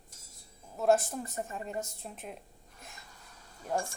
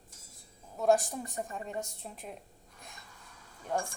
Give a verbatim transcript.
Uğraştım bu sefer biraz çünkü biraz